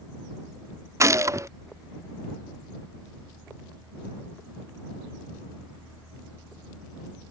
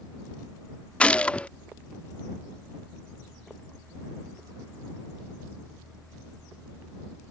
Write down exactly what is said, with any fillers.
(no speech)